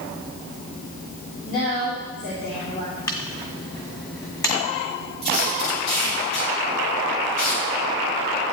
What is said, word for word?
No, said Dandelion.